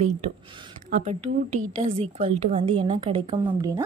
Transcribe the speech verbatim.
வெயிட்டும். அப்போ two theta is equal to வந்து என்ன கிடைக்கும் அப்படின்னா